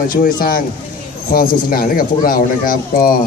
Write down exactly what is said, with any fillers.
มาช่วยสร้างความสนุกสนานให้กับพวกเรานะครับก็